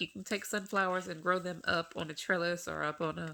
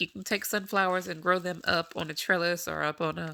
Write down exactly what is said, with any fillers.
You can take sunflowers and grow them up on a trellis or up on a